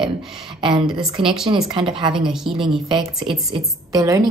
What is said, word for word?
them. And this connection is kind of having a healing effect. It's, it's, they're learning